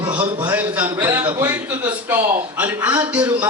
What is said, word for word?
going to the storm.